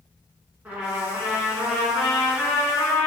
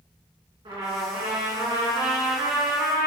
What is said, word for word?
(no speech)